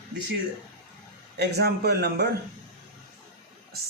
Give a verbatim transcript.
This is example number